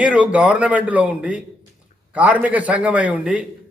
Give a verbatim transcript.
మీరు గవర్నమెంట్లో ఉండి కార్మిక సంఘమై ఉండి